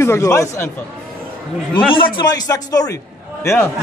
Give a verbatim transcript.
Ich weiß einfach. Nur du sagst immer, ich sag Story. Ja.